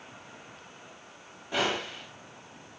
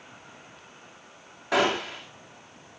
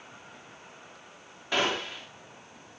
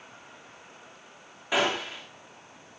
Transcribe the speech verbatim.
(no speech)